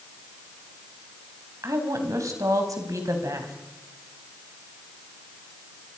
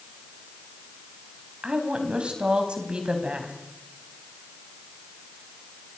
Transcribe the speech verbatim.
I want your stall to be the best.